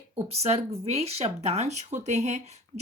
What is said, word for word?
उपसर्ग वे शब्दांश होते हैं